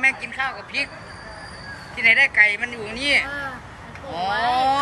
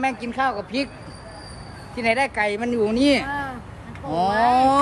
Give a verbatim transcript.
แม่กินข้าวกับพริกที่ไหนได้ไก่มันอยู่นี่อ๋อ